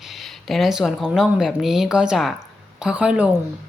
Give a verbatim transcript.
แต่ในส่วนของน่องแบบนี้ก็จะค่อยๆลง